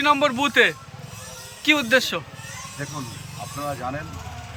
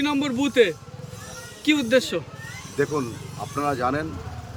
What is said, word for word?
নম্বর বুথে কি উদ্দেশ্য? দেখুন, আপনারা জানেন